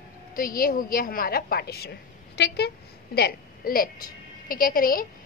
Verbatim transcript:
तो ये हो गया हमारा पार्टीशन, ठीक है। देन लेट फिर क्या करेंगे,